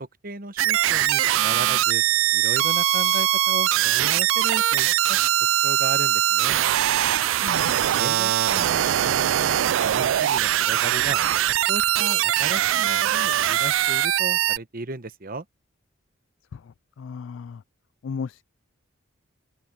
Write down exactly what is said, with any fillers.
特定の宗教にとらわらず、いろいろな考え方を組み合わせるといった特徴があるんですね。言論機関の活動やオンラインの広がりが、こうした新しい流れを生み出しているとされているんですよ。そうか。おもし